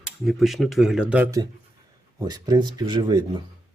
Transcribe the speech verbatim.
не почнуть виглядати. Ось, в принципі, вже видно.